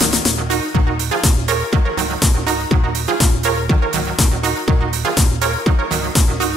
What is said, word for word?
(no speech)